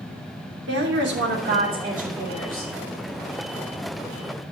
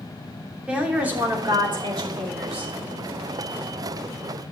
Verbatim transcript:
Failure is one of God's educators.